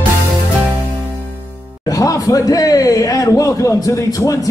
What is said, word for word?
Half a day, and welcome to the twenty